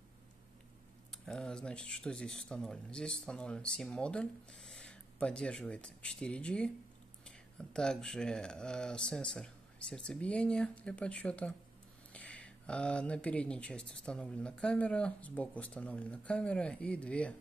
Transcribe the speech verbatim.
Значит, что здесь установлено? Здесь установлен сим-модуль, поддерживает четыре джи, также сенсор сердцебиения для подсчета. На передней части установлена камера, сбоку установлена камера и две